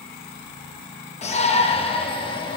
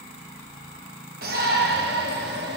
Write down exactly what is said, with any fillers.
(no speech)